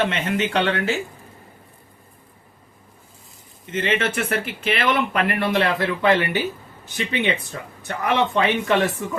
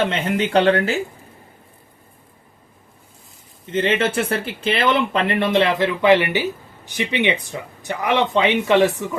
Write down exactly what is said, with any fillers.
Mehndi colour అండి. ఇది rate వచ్చేసరికి కేవలం పన్నెండు వందల యాభై రూపాయలండి, షిప్పింగ్ ఎక్స్ట్రా. చాలా ఫైన్ కలర్స్.